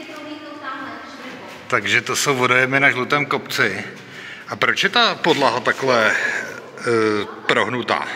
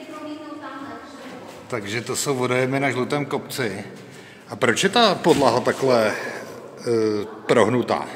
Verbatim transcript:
Takže to jsou vodojemy na Žlutém kopci. A proč je ta podlaha takhle e, prohnutá?